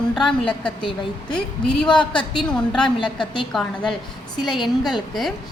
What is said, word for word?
ஒன்றாம் இலக்கத்தை வைத்து விரிவாக்கத்தின் ஒன்றாம் இலக்கத்தை காணுதல். சில எண்களுக்கு